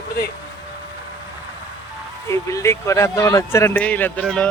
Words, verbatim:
ఈ బిల్డింగ్ కొనేద్దామని వచ్చారండి వీళ్ళిద్దరు.